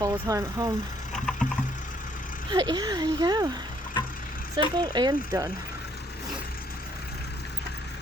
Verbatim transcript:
all the time at home. But yeah, there you go. Simple and done.